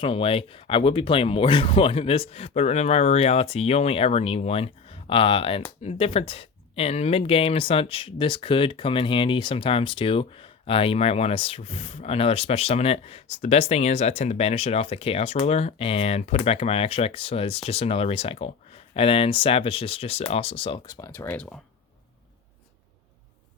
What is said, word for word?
way. I would be playing more than one of this, but in my reality, you only ever need one. Uh, and different in mid game and such, this could come in handy sometimes too. Uh, you might want to another special summon it. So the best thing is I tend to banish it off the Chaos Ruler and put it back in my extract, so it's just another recycle. And then Savage is just also self-explanatory as well.